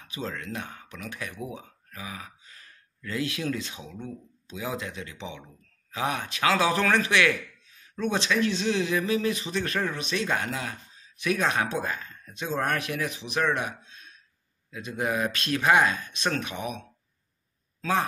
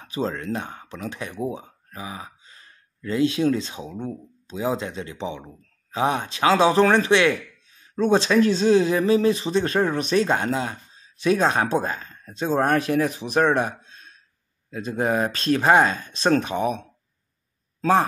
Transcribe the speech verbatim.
做人呐不能太过，是吧？人性的丑陋不要在这里暴露啊！墙倒众人推，如果陈启志没没出这个事儿的时候，谁敢呢？谁敢喊不敢？这个玩意儿现在出事儿了，呃，这个批判、声讨、骂。